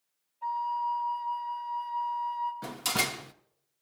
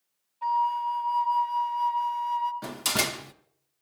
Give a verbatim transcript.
(no speech)